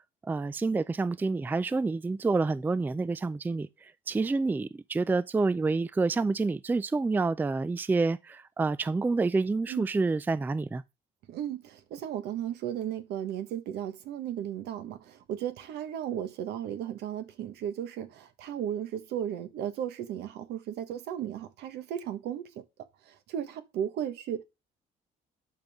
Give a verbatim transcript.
呃，新的一个项目经理，还是说你已经做了很多年的一个项目经理？其实你觉得作为一个项目经理最重要的一些，呃，成功的一个因素嗯。是在哪里呢？嗯，就像我刚刚说的那个年纪比较轻的那个领导嘛，我觉得他让我学到了一个很重要的品质，就是他无论是做人呃，做事情也好，或者是在做项目也好，他是非常公平的。就是他不会去